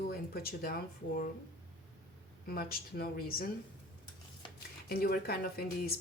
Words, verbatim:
and put you down for much to no reason. And you were kind of in these